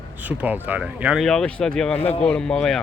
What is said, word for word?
su paltarı. Yəni yağış da yağanda qorunmağa yaxşı.